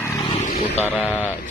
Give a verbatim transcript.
utara